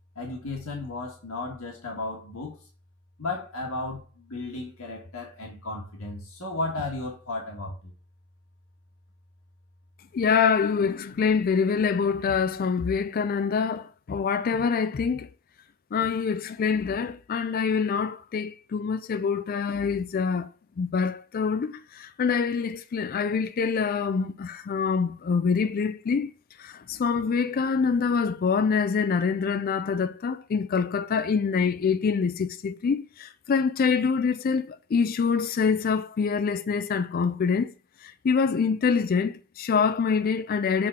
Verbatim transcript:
Education was not just about books, but about building character and confidence. So, what are your thoughts about it? Yeah, you explained very well about uh, Swami Vivekananda. Whatever I think, uh, you explained that, and I will not take too much about uh, his uh, birthhood, and I will explain. I will tell um, um, uh, very briefly. Swami Vivekananda was born as a Narendranath Datta in Calcutta in ni- eighteen sixty-three. From childhood itself, he showed signs of fearlessness and confidence. He was intelligent, sharp minded, and had a